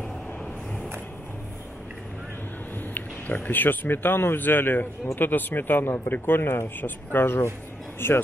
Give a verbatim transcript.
Так, еще сметану взяли. Вот эта сметана прикольная. Сейчас покажу. Сейчас.